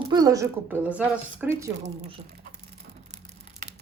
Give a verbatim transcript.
Купила вже купила. Зараз вскрити його може.